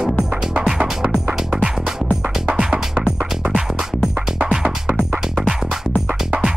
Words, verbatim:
(no speech)